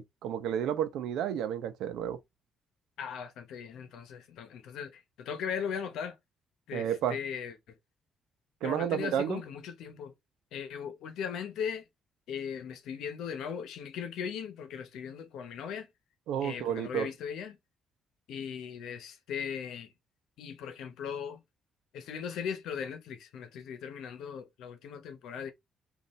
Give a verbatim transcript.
Como que le di la oportunidad y ya me enganché de nuevo. Ah, bastante bien, entonces. ento- Entonces, lo tengo que ver, lo voy a anotar. Epa, Este, ¿qué pero más no he andas tenido así como mirando? que mucho tiempo. Eh, u- últimamente eh, me estoy viendo de nuevo Shingeki no Kyojin porque lo estoy viendo con mi novia, Oh, eh, qué porque no lo había bonito. visto ella. Y de este, y por ejemplo, estoy viendo series pero de Netflix. Me estoy, estoy terminando la última temporada.